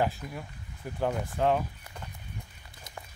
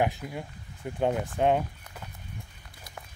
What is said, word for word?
Caixinho, você atravessar, ó.